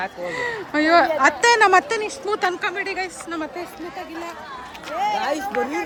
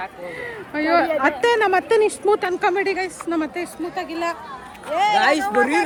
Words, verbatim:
ಅಯ್ಯೋ ಅತ್ತೆ ನಮ್ಮ ಅತ್ತೆ ಸ್ಮೂತ್ ಅನ್ಕೊಂಬೇಡಿ ಗೈಸ್, ನಮ್ಮ ಅತ್ತೆ ಸ್ಮೂತ್ ಆಗಿಲ್ಲ.